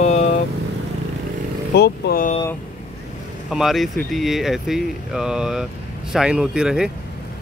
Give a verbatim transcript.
Hope हमारी city ये ऐसे ही शाइन होती रहे।